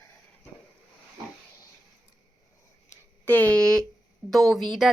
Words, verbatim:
ਤੇ ਦੋ ਵੀਹ ਦਾ